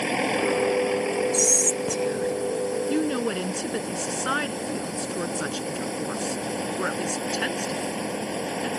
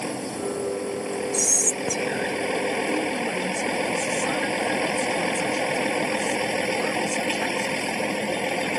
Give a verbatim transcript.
Still, you know what incivility society commits towards such intercourse, or at least pretends to.